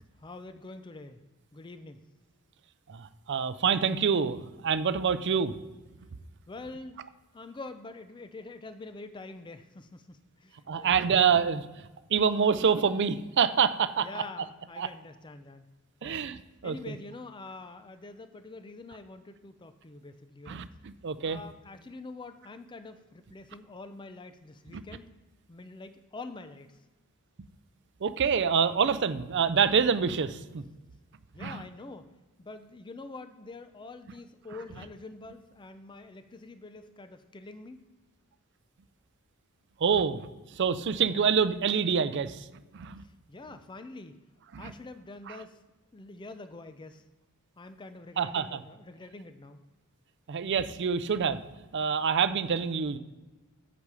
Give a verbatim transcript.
How's it going today? Good evening. Uh, fine, thank you. And what about you? Well, I'm good, but it, it, it, it has been a very tiring day. Uh, and uh, even more so for me. Yeah, I can understand that. Okay, Anyways, you know, uh, uh, there's a particular reason I wanted to talk to you basically, you know. Uh, okay, actually, you know what? I'm kind of replacing all my lights this weekend. I mean, like all my lights. okay. Uh, all of them. Uh, that is ambitious. Yeah, I know. But you know what? There are all these old halogen bulbs, and my electricity bill is kind of killing me. Oh, so switching to L E D, I guess. Yeah, finally. I should have done this years ago, I guess. I'm kind of regretting, uh, regretting it now. Yes, you should have. Uh, I have been telling you.